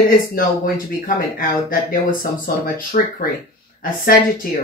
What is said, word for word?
It is now going to be coming out that there was some sort of a trickery, a Sagittarius